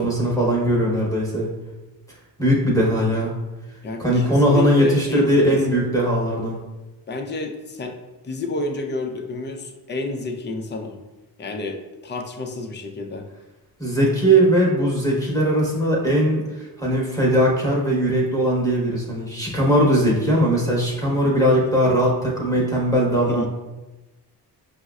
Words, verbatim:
Sonrasını falan görüyor neredeyse. Büyük bir deha ya. Yani Hani Konoha'nın kesinlikle yetiştirdiği en en büyük dehalardan. bence sen dizi boyunca gördüğümüz en zeki insan o. Yani tartışmasız bir şekilde. Zeki ve bu zekiler arasında da en hani fedakar ve yürekli olan diyebiliriz. Hani Shikamaru da zeki ama mesela Shikamaru birazcık daha rahat takılmayı, tembel davranan